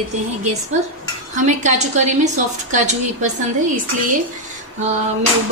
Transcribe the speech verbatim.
देते हैं गैस पर। हमें काजू करी में सॉफ्ट काजू ही पसंद है, इसलिए आ, मैं